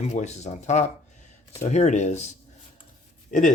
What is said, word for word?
Invoices on top. So here it is.